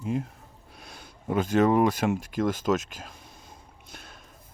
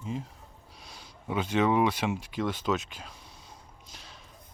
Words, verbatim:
і розділилися на такі листочки.